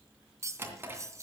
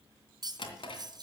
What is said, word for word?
(no speech)